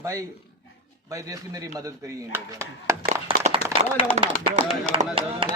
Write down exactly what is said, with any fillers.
भाई भाई देश की मेरी मदद करिए इन लोगों ने।